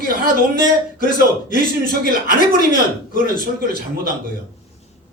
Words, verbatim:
하나도 없네. 그래서 예수님 소개를 안 해버리면 그거는 설교를 잘못한 거예요.